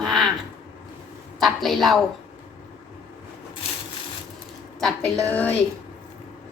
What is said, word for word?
อ่าจัดเลยเราจัดไปเลย